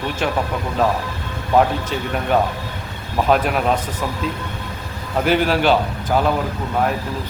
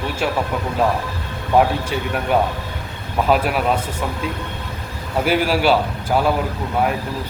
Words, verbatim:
తూచా తప్పకుండా పాటించే విధంగా మహాజన రాష్ట్ర సమితి, అదేవిధంగా చాలా వరకు నాయకులు